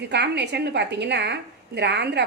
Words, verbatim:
இது காம்பினேஷன் பார்த்தீங்கன்னா இந்த ஆந்திரா